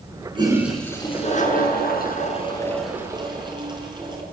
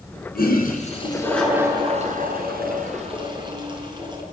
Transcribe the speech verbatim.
(no speech)